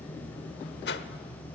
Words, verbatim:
(no speech)